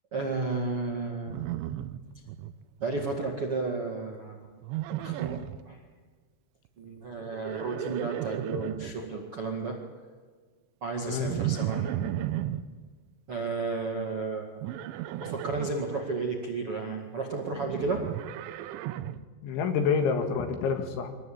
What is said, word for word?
آه بقالي فترة كده آه روتين بقى بتاع اليوم الشغل والكلام ده، وعايز أسافر سواء. آه بفكر أنزل مطروح في العيد الكبير. يعني رحت مطروح قبل كده. جنب بعيدة مطروح، هتتكلم في الصح.